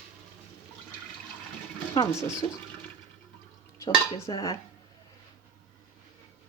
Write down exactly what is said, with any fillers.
Hamza süt. Çok güzel.